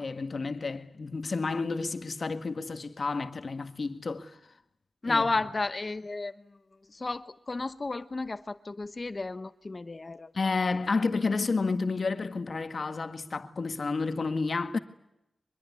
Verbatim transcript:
e eventualmente, se mai non dovessi più stare qui in questa città, metterla in affitto. No, E- guarda, ehm, so- conosco qualcuno che ha fatto così ed è un'ottima idea in Eh, realtà. anche perché adesso è il momento migliore per comprare casa, vista come sta andando l'economia.